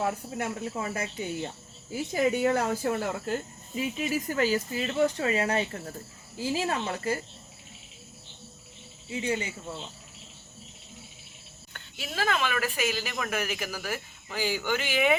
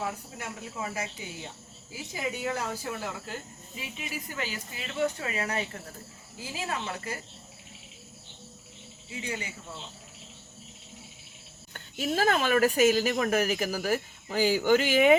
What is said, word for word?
WhatsApp നമ്പറിൽ contact ചെയ്യുക. ഈ ചെടികൾ ആവശ്യമുള്ളവർക്ക് ഡി ടി ഡി സി വഴി സ്പീഡ് പോസ്റ്റ് വഴിയാണ് അയക്കുന്നത്. ഇനി നമ്മൾക്ക് വീഡിയോയിലേക്ക് പോവാം. ഇന്ന് നമ്മളിവിടെ സെയിലിന് കൊണ്ടുവന്നിരിക്കുന്നത് ഒരു ഏഴ്